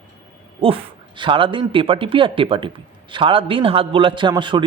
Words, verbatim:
উফ, সারাদিন টেপাটিপি আর টেপাটিপি, সারাদিন হাত বোলাচ্ছে আমার শরীর।